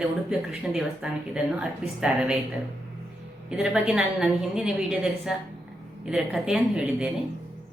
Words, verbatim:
ಉಡುಪಿಯ ಕೃಷ್ಣ ದೇವಸ್ಥಾನಕ್ಕೆ ಇದನ್ನು ಅರ್ಪಿಸ್ತಾರೆ ರೈತರು. ಇದರ ಬಗ್ಗೆ ನಾನು ನನ್ನ ಹಿಂದಿನ ವಿಡಿಯೋದಲ್ಲಿ ಸಹ ಇದರ ಕಥೆಯನ್ನು ಹೇಳಿದ್ದೇನೆ.